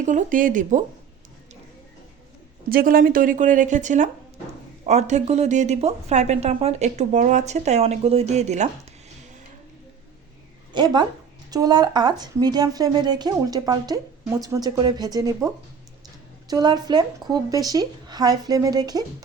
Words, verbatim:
এগুলো দিয়ে দিব, যেগুলো আমি তৈরি করে রেখেছিলাম অর্ধেকগুলো দিয়ে দিব। ফ্রাই প্যানটা আমার একটু বড় আছে তাই অনেকগুলোই দিয়ে দিলাম। এবার চুলার আঁচ মিডিয়াম ফ্লেমে রেখে উল্টে পাল্টে মুচমুচে করে ভেজে নেব। চুলার ফ্লেম খুব বেশি হাই ফ্লেমে রেখে